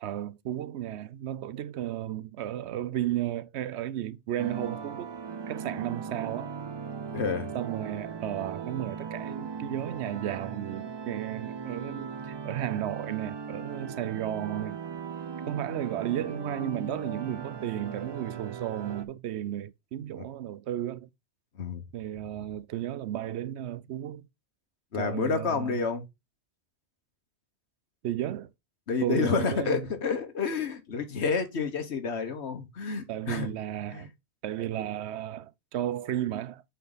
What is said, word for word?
ở Phú Quốc nha, nó tổ chức ờ, ở ở Vin ờ, ở gì Grand Home Phú Quốc, khách sạn năm sao á. À, Xong rồi ờ, nó mời tất cả cái giới nhà giàu gì ờ, ở ở Hà Nội nè, ở Sài Gòn nè, không phải là gọi là giới tinh hoa, nhưng mà đó là những người có tiền, cả những người sồn sồn, người có tiền này kiếm chỗ đầu tư á. ừ. Thì ờ, tôi nhớ là bay đến ờ, Phú Quốc Là bữa chơi. đó có ông đi không? Đi chứ, Đi đi tôi luôn. uh, Lửa trẻ chưa trải sự đời đúng không? tại vì là tại vì là cho free mà,